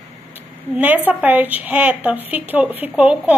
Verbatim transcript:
Nessa parte reta ficou, ficou com